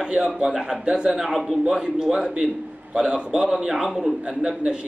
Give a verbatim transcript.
قال حدثنا عبد الله بن وهب قال أخبرني عمرو أن ابن